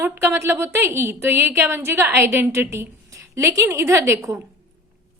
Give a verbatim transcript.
Note का मतलब होता है ई, तो ये क्या बन जाएगा आइडेंटिटी। लेकिन इधर देखो